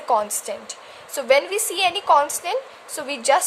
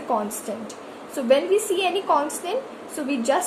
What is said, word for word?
constant. So when we see any constant, so we just